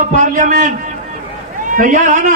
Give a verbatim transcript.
Parliament तैयार है ना?